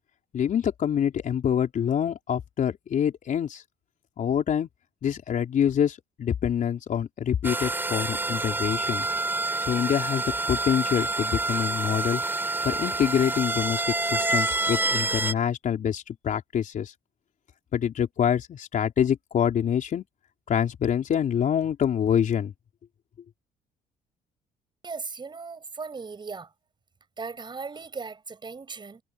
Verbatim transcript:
leaving the community empowered long after aid ends. Over time, this reduces dependence on repeated foreign intervention. So, India has the potential to become a model for integrating domestic systems with international best practices, but it requires strategic coordination, transparency, and long term vision. Yes, you know, fun area that hardly gets attention